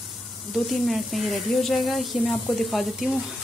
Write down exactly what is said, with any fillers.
दो तीन मिनट में ये रेडी हो जाएगा। ये मैं आपको दिखा देती हूँ